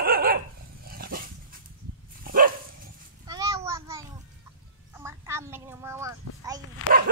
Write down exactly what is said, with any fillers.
Mama,